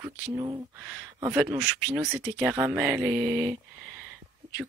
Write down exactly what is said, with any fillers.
Coquinou. En fait, mon choupinou, c'était Caramel et du